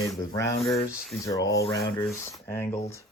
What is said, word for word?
Made with rounders. These are all rounders, angled.